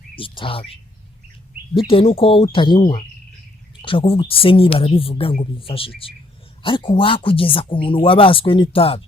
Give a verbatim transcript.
itabi bitewe nuko utarinywa ushaka kuvuga uti se niba barabivuga ngo bifashe iki ariko wakugeza ku muntu wabaswe n'itabi